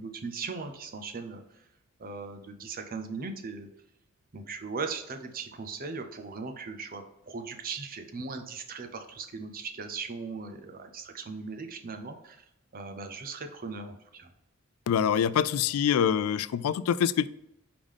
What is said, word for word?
autre mission, hein, qui s'enchaîne, heu, de dix à quinze minutes et donc heu, ouais, si tu as des petits conseils pour vraiment que je sois productif et être moins distrait par tout ce qui est notifications et heu, distraction numérique finalement, heu, bah, je serai preneur en tout cas. Bah, alors il y a pas de souci, heu, je comprends tout à fait ce que